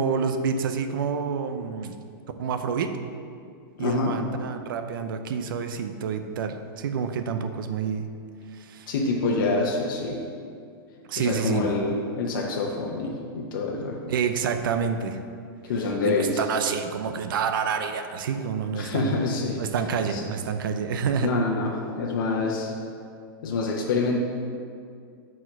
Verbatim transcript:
O los beats así como, como afrobeat. Y el man tan rapeando aquí suavecito y tal. Sí, como que tampoco es muy... Sí, tipo jazz, así. Sí, o sea, sí, como sí. El, el saxofón y, y todo eso. Exactamente. Que usan de... Están así, como que... Sí, como no, no están, sí. no están calle, no están calle. No, no, no. Es más... Es más experimento.